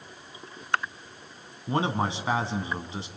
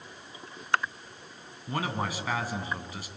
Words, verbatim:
One of my spasms of dis